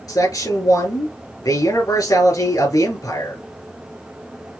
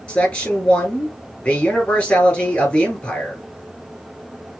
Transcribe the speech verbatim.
Section one. The universality of the empire.